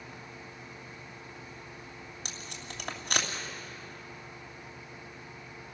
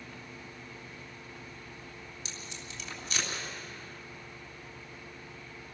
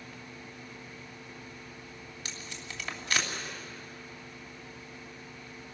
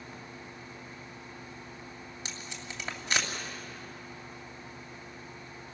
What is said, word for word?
(no speech)